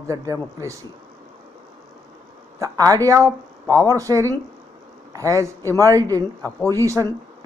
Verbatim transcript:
the democracy. The idea of power sharing has emerged in opposition